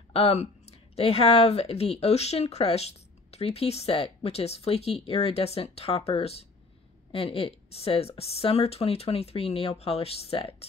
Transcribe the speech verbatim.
Um, they have the Ocean Crush three-piece set, which is flaky iridescent toppers, and it says Summer twenty twenty-three nail polish set.